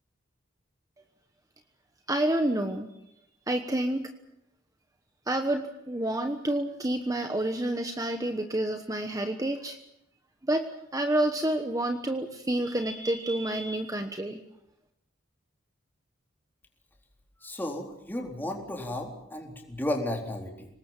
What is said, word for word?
I don't know. I think I would want to keep my original nationality because of my heritage, but I would also want to feel connected to my new country. So you'd want to have a dual nationality.